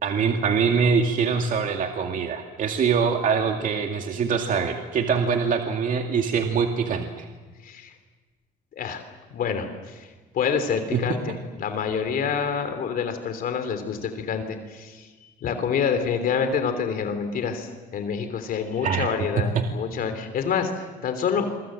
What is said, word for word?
A mí, a mí me dijeron sobre la comida. Eso yo algo que necesito saber. ¿Qué tan buena es la comida y si es muy picante? Ah, bueno, puede ser picante. La mayoría de las personas les gusta el picante. La comida definitivamente no te dijeron mentiras. En México sí hay mucha variedad, mucha. Es más, tan solo